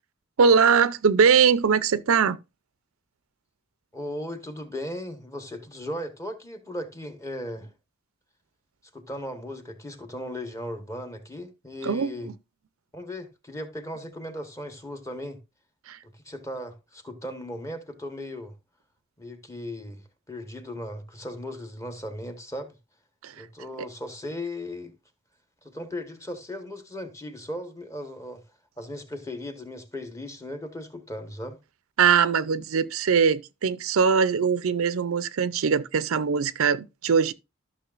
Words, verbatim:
Olá, tudo bem? Como é que você tá? Oi, tudo bem? E você, tudo jóia? Tô aqui por aqui, é, escutando uma música aqui, escutando um Legião Urbana aqui Oh, e vamos ver, queria pegar umas recomendações suas também do que que você tá escutando no momento, que eu tô meio, meio que perdido na, com essas músicas de lançamento, sabe? Eu tô, só sei, tô tão perdido que só sei as músicas antigas, só os mi- as, as minhas preferidas, as minhas playlists, né, que eu tô escutando, sabe? ah, mas vou dizer para você que tem que só ouvir mesmo música antiga, porque essa música de hoje